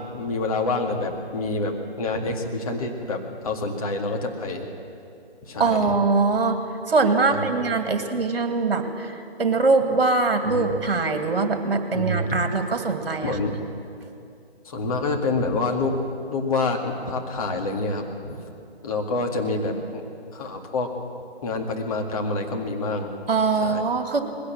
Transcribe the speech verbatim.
มีเวลาว่างแล้วแบบมีแบบงาน exhibition ที่แบบเราสนใจเราก็จะไปใช่อ๋อส่วนมากเป็นงาน exhibition แบบเป็นรูปวาดรูปถ่ายหรือว่าแบบแบบเป็นงานอาร์ตเราก็สนใจอะค่ะส่วนมากก็จะเป็นแบบว่ารูปรูปวาดภาพถ่ายอะไรเงี้ยครับเราก็จะมีแบบพวกงานประติมากรรมอะไรก็มีมากอ๋อคือ